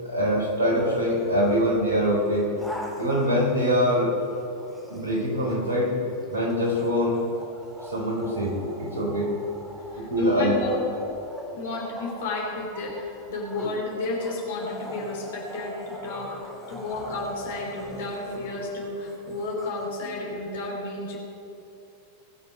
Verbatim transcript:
and kind of showing everyone they are okay, even when they are breaking from inside. Man just want someone to say it's okay, it will No one end. will want to be fight with the, the world. They just wanted to be respected, to talk, to walk outside without fears, to work outside without being